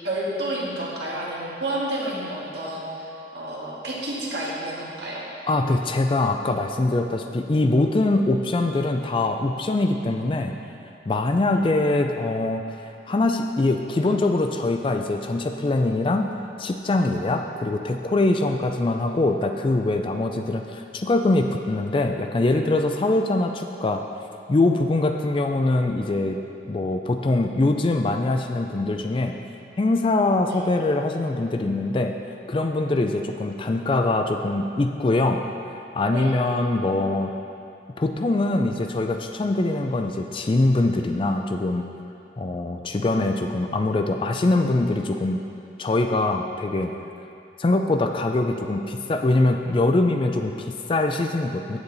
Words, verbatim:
별도인 건가요? 아니면 포함되어 있는 어떤 어, 패키지가 있는 건가요? 아, 네. 제가 아까 말씀드렸다시피 이 모든 옵션들은 다 옵션이기 때문에 만약에 어, 하나씩 이 기본적으로 저희가 이제 전체 플래닝이랑 식장 예약 그리고 데코레이션까지만 하고 그 외 나머지들은 추가금이 붙는데 약간 예를 들어서 사회자나 축가 요 부분 같은 경우는 이제 뭐 보통 요즘 많이 하시는 분들 중에 행사 섭외를 하시는 분들이 있는데 그런 분들은 이제 조금 단가가 조금 있고요. 아니면 뭐 보통은 이제 저희가 추천드리는 건 이제 지인분들이나 조금 어 주변에 조금 아무래도 아시는 분들이 조금 저희가 되게 생각보다 가격이 조금 비싸 왜냐면 여름이면 조금 비쌀 시즌이거든요.